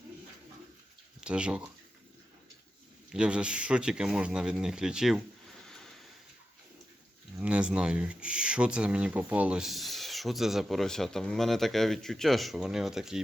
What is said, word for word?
Це жох. Я вже що тільки можна від них лічив. Не знаю, що це мені попалось, що це за поросята. В мене таке відчуття, що вони отакі